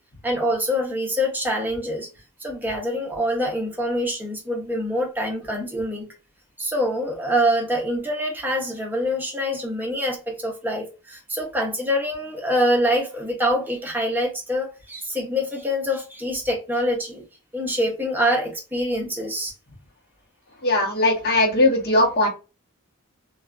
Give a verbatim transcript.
and also research challenges. So gathering all the informations would be more time consuming. So uh, the internet has revolutionized many aspects of life. So considering uh, life without it highlights the significance of this technology in shaping our experiences. Yeah, like I agree with your point.